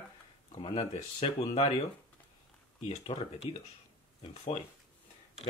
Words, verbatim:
comandantes secundarios y estos repetidos en foil.